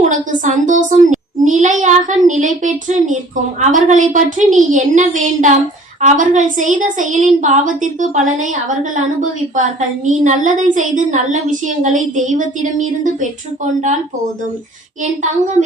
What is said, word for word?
உனக்கு சந்தோஷம் நிலையாக நிலை பெற்று நிற்கும். அவர்களை பற்றி நீ எண்ண வேண்டாம். அவர்கள் செய்த செயலின் பாவத்திற்கு பலனை அவர்கள் அனுபவிப்பார்கள். நீ நல்லதை செய்து நல்ல விஷயங்களை தெய்வத்திடமிருந்து பெற்றுக்கொண்டால் போதும். என் தங்கம்